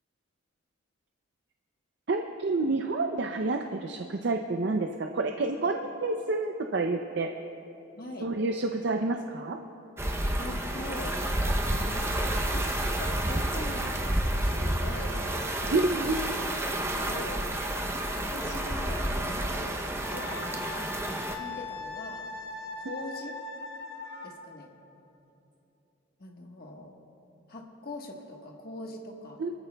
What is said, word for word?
最近日本で流行ってる食材って何ですか？これ健康にいいですとか言って、はい。そういう食材ありますか？えっと、私、豆醤が好きです。うんうん。私があの聞いてたのは麹ですかね。あの発酵食とか麹とか